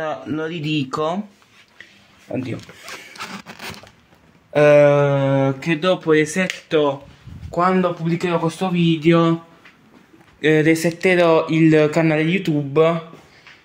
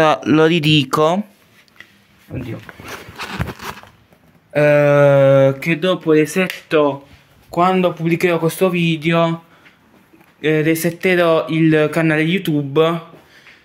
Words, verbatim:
Lo ridico. Oddio. Uh, che dopo resetto, quando pubblicherò questo video, eh, resetterò il canale YouTube